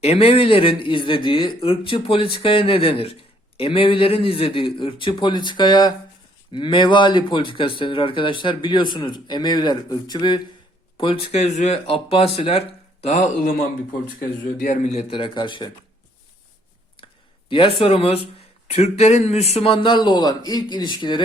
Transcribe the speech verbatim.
Emevilerin izlediği ırkçı politikaya ne denir? Emevilerin izlediği ırkçı politikaya Mevali politikası denir arkadaşlar. Biliyorsunuz Emeviler ırkçı bir politika izliyor. Abbasiler daha ılıman bir politika izliyor diğer milletlere karşı. Diğer sorumuz, Türklerin Müslümanlarla olan ilk ilişkileri